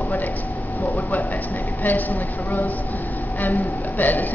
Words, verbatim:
what would, what would work best maybe personally for us, um, but at the